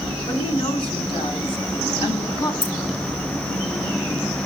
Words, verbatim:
But he knows who does. And we've got